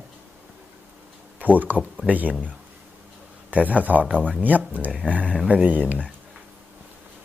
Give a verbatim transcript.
พูดก็ได้ยินอยู่แต่ถ้าถอดออกมาเงียบเลยไม่ได้ยินเลย